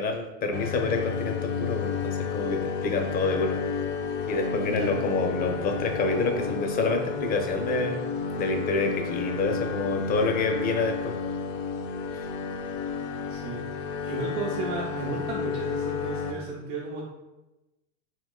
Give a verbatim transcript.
dar permiso para el continente oscuro, entonces como que te explican todo de golpe. Y después vienen los, como, los dos, tres capítulos que son de solamente explicación de, del Imperio de Kekir y todo eso, como todo lo que viene después. Sí. Igual como se llama, me gustan mucho ese sentido, como